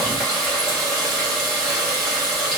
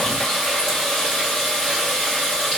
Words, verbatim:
(no speech)